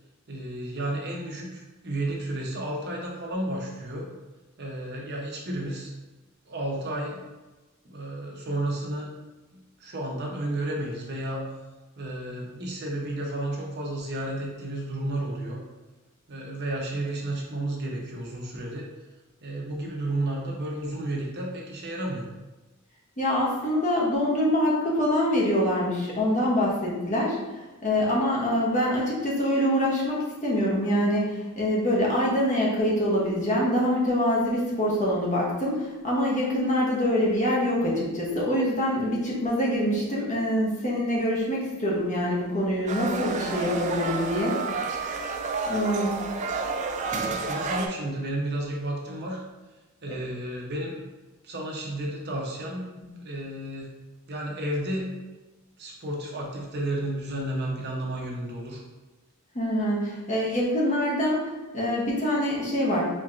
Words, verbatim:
Ee, Yani en düşük üyelik süresi altı ayda falan başlıyor. Ee, Ya hiçbirimiz altı ay e, sonrasını şu anda öngöremeyiz veya e, iş sebebiyle falan çok fazla ziyaret ettiğimiz durumlar oluyor. E, veya şehir dışına çıkmamız gerekiyor uzun süreli. E, bu gibi durumlarda böyle uzun üyelikler pek işe yaramıyor. Ya aslında dondurma hakkı falan veriyorlarmış. Ondan bahsettiler. Ee, ama e, ben açıkçası öyle uğraşmak istemiyorum. Yani e, böyle ayda neye kayıt olabileceğim. Daha mütevazi bir spor salonu baktım. Ama yakınlarda da öyle bir yer yok açıkçası. O yüzden bir çıkmaza girmiştim. Ee, seninle görüşmek istiyordum yani bu konuyu nasıl bir şey yapabilirim diye. Ee, Ya konuşalım, şimdi benim birazcık vaktim var. E, Benim sana şiddetli tavsiyem, e, yani evde sportif aktivitelerini düzenlemen, planlaman yönünde olur. Hı hı. Ee, yakınlarda e, bir tane şey var.